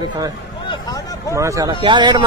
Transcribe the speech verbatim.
माशाल्लाह क्या रेट